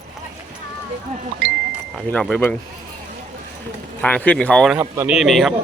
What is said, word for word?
พี่น้องไปเบิ่งทางขึ้นเขานะครับตอนนี้นี่ครับ